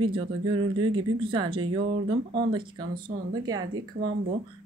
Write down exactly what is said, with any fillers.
Videoda görüldüğü gibi güzelce yoğurdum. on dakikanın sonunda geldiği kıvam bu.